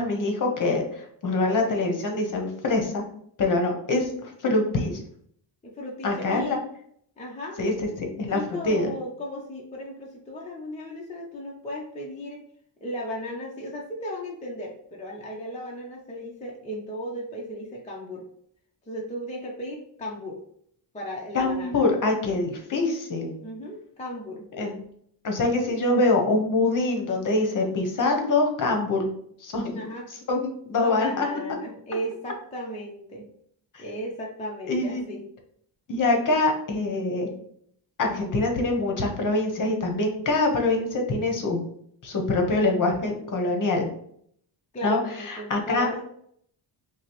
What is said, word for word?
a mis hijos que por ver la televisión dicen fresa, pero no, es frutilla. Es frutilla. Acá es la... Y, ajá. Sí, sí, sí, es la Y frutilla. como, como si, por ejemplo, si tú vas algún día a Venezuela, tú no puedes pedir la banana así, o sea, sí te van a entender, pero al- allá la banana se le dice, en todo el país se le dice cambur. Entonces tú tienes que pedir cambur para la banana. Cambur, ay, qué difícil. Ujú, cambur. Eh, o sea que si yo veo un budín donde dice pisar dos cambur, son, Ajá, son dos dos bananas. bananas, exactamente, exactamente Y, así. y acá, eh, Argentina tiene muchas provincias y también cada provincia tiene su, su propio lenguaje colonial, ¿no? Claro, porque Acá, cada,